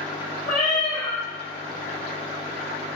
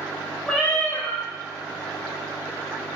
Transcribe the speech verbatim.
(no speech)